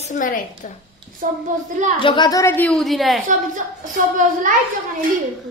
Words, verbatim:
Smeretta. Giocatore di Udine. Soboslai gioca nel Liverpool.